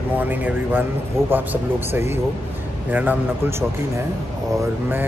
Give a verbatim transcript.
Morning everyone, hope आप सब लोग सही हो। मेरा नाम नकुल शौकीन है और मैं